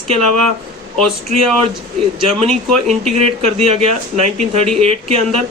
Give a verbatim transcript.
इसके अलावा ऑस्ट्रिया और जर्मनी को इंटीग्रेट कर दिया गया नाइनटीन थर्टी एट के अंदर।